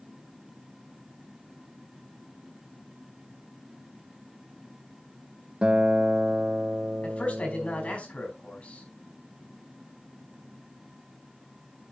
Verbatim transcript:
At first I did not ask her, of course.